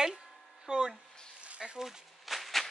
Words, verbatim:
Groen. Echt goed.